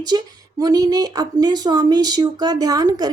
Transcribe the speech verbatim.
मुनि ने अपने स्वामी शिव का ध्यान कर